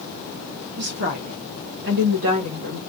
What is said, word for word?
It was Friday, and in the dining room